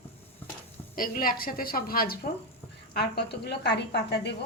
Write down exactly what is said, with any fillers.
এগুলো একসাথে সব ভাজবো। আর কতগুলো কারি পাতা দেব।